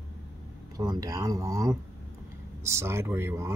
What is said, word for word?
pull them down along the side where you want.